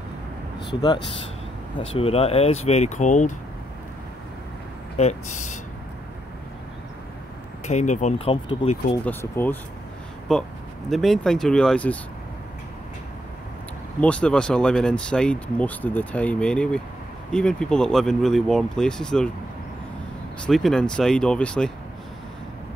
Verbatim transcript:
So that's that's where we're at. It is very cold. It's kind of uncomfortably cold, I suppose. But the main thing to realise is most of us are living inside most of the time anyway. Even people that live in really warm places, they're sleeping inside obviously.